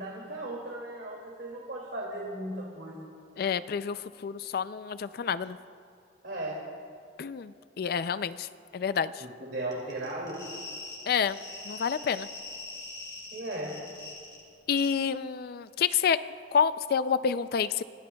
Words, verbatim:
adaptar, outra, né? Outra você não pode fazer muita coisa. É, prever o futuro só não adianta nada, né? É. E é, realmente, é verdade. Se puder alterá-lo. É, não vale a pena. É. E o que que você... Qual, você tem alguma pergunta aí que você